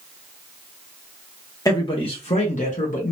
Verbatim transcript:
Everybody's frightened at her, but